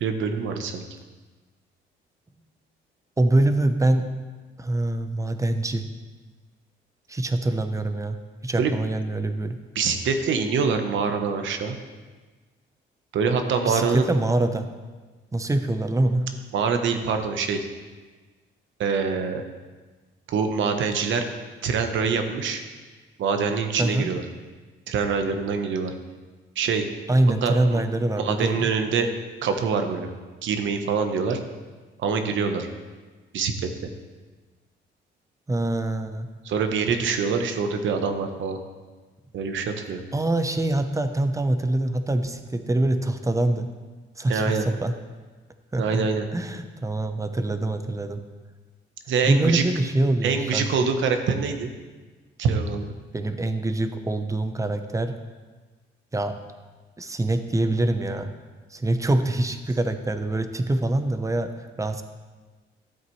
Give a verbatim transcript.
Bir bölüm vardı sanki. O bölümü ben ha, madenci hiç hatırlamıyorum ya. Hiç aklıma Böyle gelmiyor öyle bir bölüm. bisikletle iniyorlar mağaradan aşağı. Böyle hatta Bisikletle mağaranın mağarada. Nasıl yapıyorlar lan onu? mağara değil pardon şey ee, bu madenciler tren rayı yapmış. Madenliğin Hı içine hı. giriyorlar. Tren raylarından gidiyorlar. Şey Aynen tren hatta rayları vardı madenin doğru. önünde kapı var böyle. Girmeyin falan diyorlar. Ama giriyorlar bisikletle. Ha. Sonra bir yere düşüyorlar işte orada bir adam var falan. Böyle bir şey hatırlıyorum. Aa şey hatta tam tam hatırladım. Hatta bisikletleri böyle tahtadandı. E, Saçma aynen. sapan. Aynen aynen. Tamam hatırladım hatırladım. Senin Bir en bölümde de gıcık şey oluyor en gıcık kanka. olduğu karakter neydi? Keloğlan. Benim en gıcık olduğum karakter ya Sinek diyebilirim ya. Sinek çok değişik bir karakterdi. Böyle tipi falan da baya rahatsız